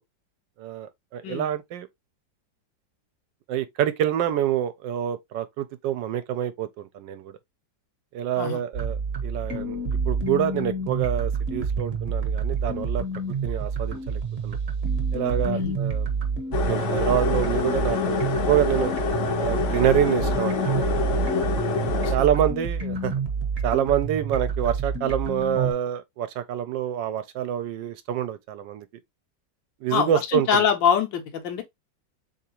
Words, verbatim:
ఆహ్, ఆహ్, ఎలా హ్మ్. అంటే ఎక్కడికెళ్ళినా మేము ఆహ్, ప్రకృతితో మమేకమైపోతుంటాను నేను గూడా. ఆహా! ఎలాగా ఆహ్, ఇలా ఇప్పుడు కూడా నేను ఎక్కువగా సిటీస్‌లో ఉంటున్నాను గానీ, దానివల్ల ప్రకృతిని ఆస్వాదించలేకపోతున్నాను. ఎలాగా హుహు. ఆహ్, నేను హైదరాబాద్‌లో ఉండి గూడా నాకు ఎక్కువగా నేను ఆహ్, గ్రీనరీని ఇష్టపడతాను. సూపర్. చాలామంది చాలామంది మనకి వర్షాకాలం ఆహ్, వర్షాకాలంలో ఆ వర్షాలు అవి ఇష్టముండవు చాలామందికి. ఆ! విసుగొస్తూ వర్షం ఉంటుంది. చాలా బావుంటుంది కదండీ!